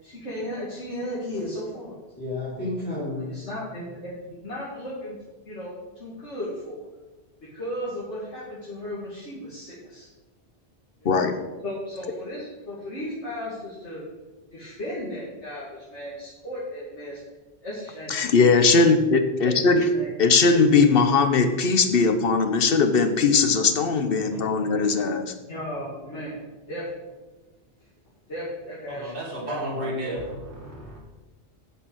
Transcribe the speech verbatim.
She can't have she ain't had kids so far. And it's not and, and she's not looking, you know, too good for it because of what happened to her when she was six. So so for this so for these pastors to defend that godless man and support that mess, that's a shame. Yeah, it shouldn't it, it shouldn't it shouldn't be Muhammad, peace be upon him. It should have been pieces of stone being thrown at his ass. Oh man, definitely. Definitely that guy. Oh, no, that's Obama right there.